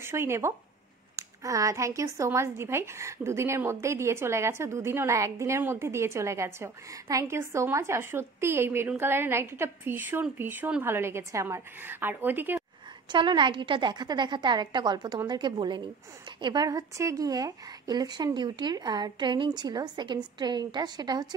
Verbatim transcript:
অবশ্যই নেব। Thank you so much দি ভাই, দুদিনের মধ্যেই দিয়ে চলে গেছো, দুদিনও না একদিনের মধ্যে দিয়ে চলে গেছো, থ্যাংক ইউ সো মাচ। আর সত্যি এই মেরুন কালারের নাইটিটা ভীষণ ভীষণ ভালো লেগেছে আমার। আর ওইদিকে চলো নাইটিটা দেখাতে দেখাতে আর একটা গল্প তোমাদেরকে বলে নিই। এবার হচ্ছে গিয়ে ইলেকশন ডিউটির ট্রেনিং ছিল, সেকেন্ড ট্রেনিংটা, সেটা হচ্ছে